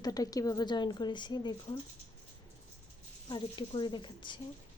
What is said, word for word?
সুতাটা কীভাবে জয়েন করেছি দেখুন, আরেকটি করে দেখাচ্ছি।